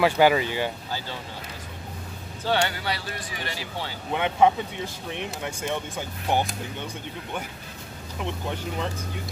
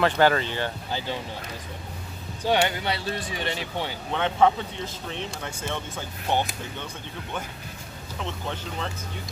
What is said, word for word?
How much battery you got? I don't know. That's what. It's alright, we might lose you at any point. When I pop into your stream and I say all these like false bingos that you can play with question marks, you